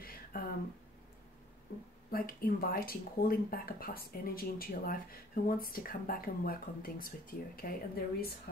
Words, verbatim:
um, like inviting, calling back a past energy into your life who wants to come back and work on things with you, okay? And there is hope.